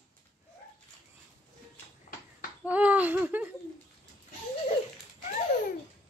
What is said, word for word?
Oh.